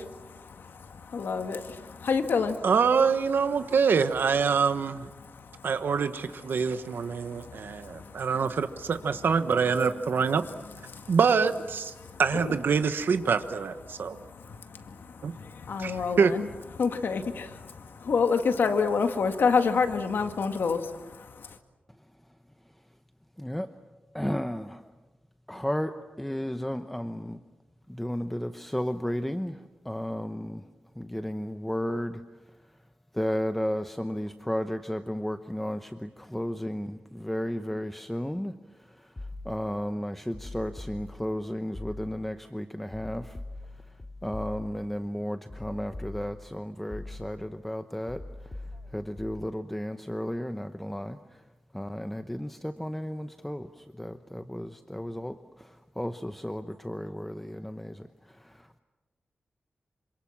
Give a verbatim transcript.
I love it. How you feeling? Uh, you know, I'm okay. I um, I ordered Chick-fil-A this morning, and I don't know if it upset my stomach, but I ended up throwing up. But I had the greatest sleep after that, so. I'm rolling. Okay. Well, let's get started. We're at one oh four. Scott, how's your heart? How's your mind? What's going to goals? Yep. Heart is, um, I'm doing a bit of celebrating. Um, I'm getting word that uh, some of these projects I've been working on should be closing very, very soon. Um, I should start seeing closings within the next week and a half, um, and then more to come after that, so I'm very excited about that. Had to do a little dance earlier, not gonna lie, uh, and I didn't step on anyone's toes. That that was that was all, also celebratory worthy and amazing.